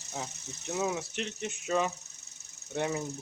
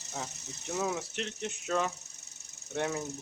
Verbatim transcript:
А, відтягнув настільки, що ремінь